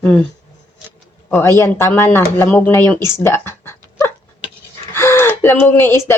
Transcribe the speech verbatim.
Hmm. O, ayan, tama na. Lamog na yung isda. Lamog na yung isda.